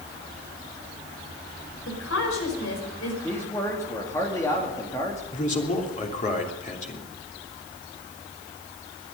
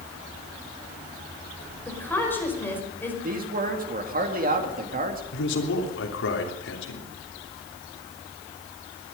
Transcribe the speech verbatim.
The consciousness is... These words were hardly out of the guards. It is a wolf, I cried, panting.